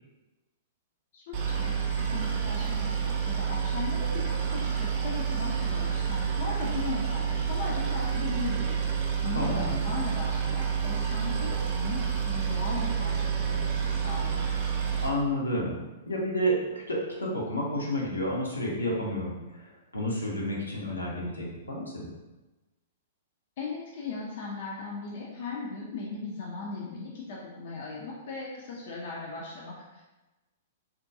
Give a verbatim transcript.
しょっちゅうその暮らしになんかそんなに少し欠点が詰まってるのにさ、なんで今のさ、人までさ、いいものがなんだかしら、これさんけど、ne Anladım. Ya, bir de küta kitap okumak hoşuma gidiyor ama sürekli yapamıyorum. Bunu sürdürmek için önerdiğin bir teknik var mı senin? En etkili yöntemlerden biri her gün belli bir zaman dilimini kitap okumaya ayırmak ve kısa sürelerle başlamak.